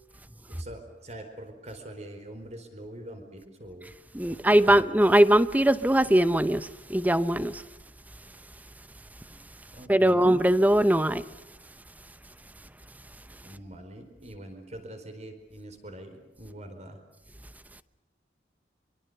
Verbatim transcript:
O sea, por casualidad hay hombres lobo y vampiros o... Hay, va no, hay vampiros, brujas y demonios, y ya humanos. Pero hombres lobo no hay. Vale, y bueno, ¿qué otra serie tienes por ahí guardada?